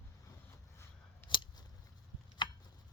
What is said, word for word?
(no speech)